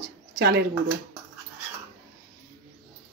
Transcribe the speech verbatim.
চালের গুঁড়ো।